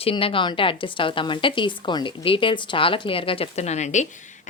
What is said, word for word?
చిన్నగా ఉంటే అడ్జస్ట్ అవుతామంటే తీసుకోండి. డీటెయిల్స్ చాలా క్లియర్గా చెప్తున్నానండి.